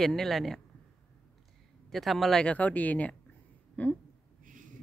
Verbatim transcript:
เห็นนี่แหละเนี่ยจะทำอะไรกับเขาดีเนี่ย